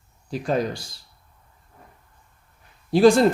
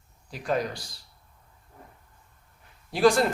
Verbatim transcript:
디카이오스. 이것은